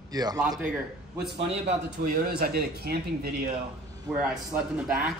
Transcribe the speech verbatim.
Yeah. A lot bigger. What's funny about the Toyota is I did a camping video where I slept in the back